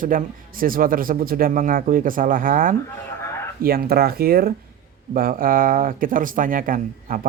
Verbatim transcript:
sudah siswa tersebut sudah mengakui kesalahan, yang terakhir bahwa uh, kita harus tanyakan apa